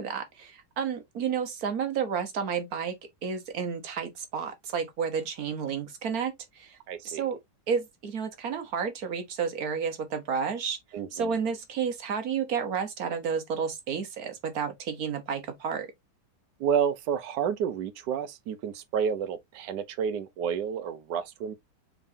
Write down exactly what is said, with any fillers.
that. Um, you know, some of the rust on my bike is in tight spots, like where the chain links connect. I see. So is, you know, it's kind of hard to reach those areas with a brush. So hmm in this case, how do you get rust out of those little spaces without taking the bike apart? Well, for hard to reach rust, you can spray a little penetrating oil or rust